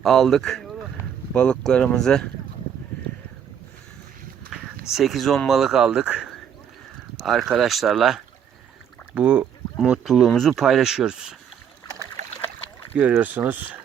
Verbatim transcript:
aldık balıklarımızı. sekiz on balık aldık. Arkadaşlarla bu mutluluğumuzu paylaşıyoruz. Görüyorsunuz.